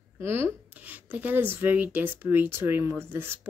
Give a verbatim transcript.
Hmm? The girl is very desperate to remove the spot.